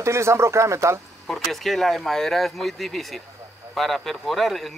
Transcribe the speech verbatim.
¿Utilizan broca de metal? Porque es que la de madera es muy difícil. Para perforar es muy